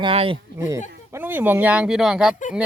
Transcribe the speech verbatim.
ง่ายนี่มันมีหม่องยางพี่น้องครับ